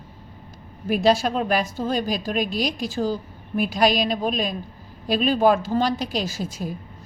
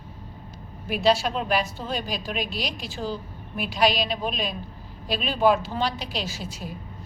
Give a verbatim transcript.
বিদ্যাসাগর ব্যস্ত হয়ে ভেতরে গিয়ে কিছু মিঠাই এনে বললেন, এগুলি বর্ধমান থেকে এসেছে,